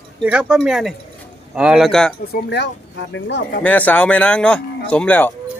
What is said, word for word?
นี่ครับก็เมียนี่อ๋อแล้วก็ผสมแล้วขาดหนึ่งรอบครับแม่สาวแม่นางเนาะสมแล้ว